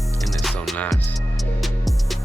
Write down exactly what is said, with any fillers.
and it's so nice.